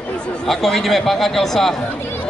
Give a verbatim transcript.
Ako vidíme, páchateľ sa